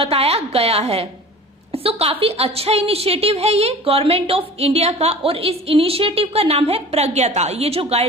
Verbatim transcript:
बताया गया है। सो so, काफी अच्छा इनिशिएटिव है ये गवर्नमेंट ऑफ इंडिया का, और इस इनिशिएटिव का नाम है प्रज्ञाता। ये जो गाइड